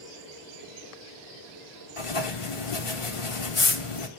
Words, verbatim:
(no speech)